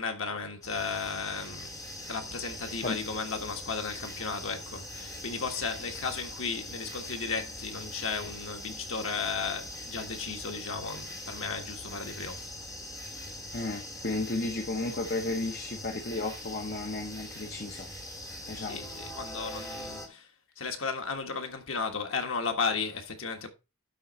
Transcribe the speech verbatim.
è veramente eh, rappresentativa di come è andata una squadra nel campionato, ecco. Quindi forse nel caso in cui negli scontri diretti non c'è un vincitore già deciso, diciamo, per me è giusto fare dei playoff. Mm, quindi tu dici comunque preferisci fare i playoff quando non è niente deciso, diciamo. Sì, sì, quando non... se le squadre hanno giocato in campionato, erano alla pari effettivamente